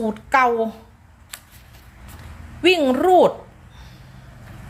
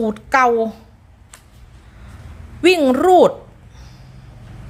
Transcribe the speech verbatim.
สูตรเก่าวิ่งรูด